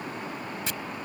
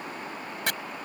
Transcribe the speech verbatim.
(no speech)